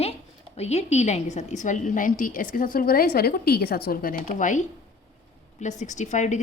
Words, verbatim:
और ये T line के साथ, इस वाली लाइन टी एस के साथ सोल्व कर रहे हैं, इस वाले को टी के साथ सोल्व कर रहे हैं। तो Y plus sixty five degree